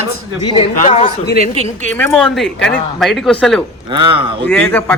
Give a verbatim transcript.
దీని వెనక దీని వెనక ఇంకేమేమో ఉంది కానీ బయటికి వస్తలేవు.